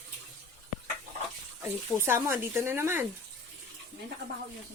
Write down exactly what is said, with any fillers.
Ay, pusa mo, andito na naman. May nakabaho yun.